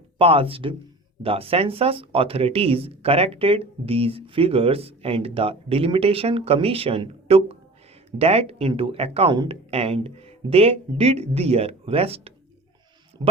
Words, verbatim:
passed, the Census authorities corrected these figures and the Delimitation Commission took that into account and they did their best.